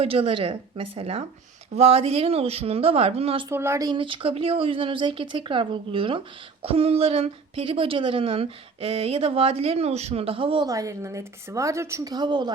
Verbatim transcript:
hocaları mesela vadilerin oluşumunda var. Bunlar sorularda yine çıkabiliyor. O yüzden özellikle tekrar vurguluyorum. Kumulların, peri bacalarının e, ya da vadilerin oluşumunda hava olaylarının etkisi vardır. Çünkü hava olayları